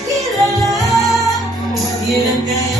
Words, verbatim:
Kilala,